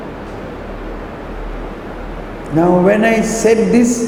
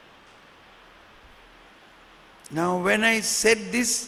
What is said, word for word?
Now when I said this,